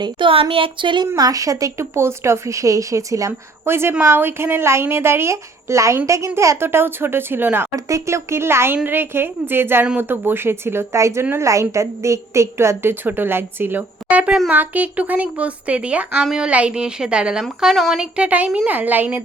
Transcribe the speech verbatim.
তো আমি অ্যাকচুয়ালি মার সাথে একটু পোস্ট অফিসে এসেছিলাম। ওই যে মা ওইখানে লাইনে দাঁড়িয়ে, লাইনটা কিন্তু এতটাও ছোট ছিল না, আর দেখলো কি লাইন রেখে যে যার মতো বসেছিল, তাই জন্য লাইনটা দেখতে একটু আধটু ছোট লাগছিল। তারপরে মাকে একটুখানি বসতে দিয়ে আমিও লাইনে এসে দাঁড়ালাম, কারণ অনেকটা টাইমই না লাইনে